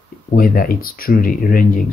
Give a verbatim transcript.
whether it's truly ranging.